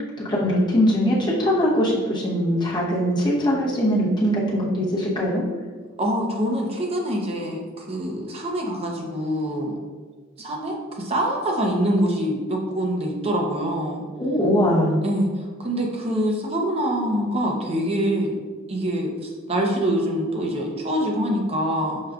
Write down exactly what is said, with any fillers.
또 그럼 루틴 중에 추천하고 싶으신 작은 실천할 수 있는 루틴 같은 것도 있으실까요? 어 저는 최근에 이제 그 산에 가 가지고 산에 그 사우나가 있는 곳이 몇 군데 있더라고요. 오 우와. 예. 근데 그 사우나가 되게 이게 날씨도 요즘 또 이제 추워지고 하니까